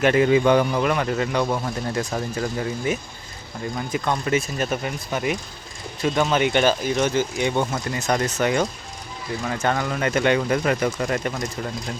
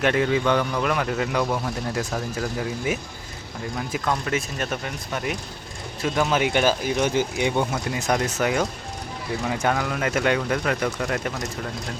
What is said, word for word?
Category విభాగంలో కూడా మరి రెండవ బహుమతిని అయితే సాధించడం జరిగింది. మరి మంచి కాంపిటీషన్ జత ఫ్రెండ్స్. మరి చూద్దాం మరి ఇక్కడ ఈరోజు ఏ బహుమతిని సాధిస్తాయో. మన ఛానల్ నుండి అయితే లైవ్ ఉంటుంది, ప్రతి ఒక్కరు అయితే మరి చూడండి ఫ్రెండ్స్.